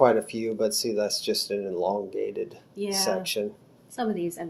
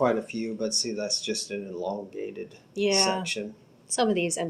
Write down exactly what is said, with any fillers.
quite a few, but see, that's just an elongated yeah. section. Some of these